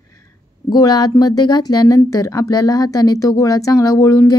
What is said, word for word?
गोळा आतमध्ये घातल्यानंतर आपल्याला हाताने तो गोळा चांगला वळून घ्यायचा